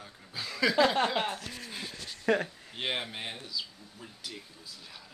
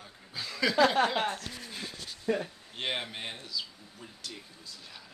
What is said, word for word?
talking about. Yeah, man, it's ridiculously hot.